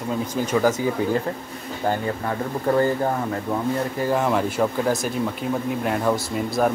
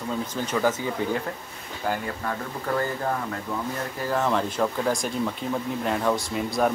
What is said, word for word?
तो मैं इसमें छोटा सी ये पीडीएफ है, काइंडली अपना ऑर्डर बुक करवाइएगा। हमें दुआ में रखिएगा। हमारी शॉप का एड्रेस है जी मक्की मदनी ब्रांड हाउस, मेन बाज़ार